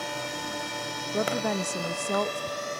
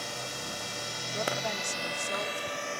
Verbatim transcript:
Rub the venison with salt,